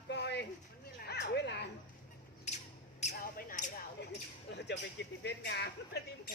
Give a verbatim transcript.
ก้อยเวลาเราไปไหนเราเราจะไปกินที่เพชรงาน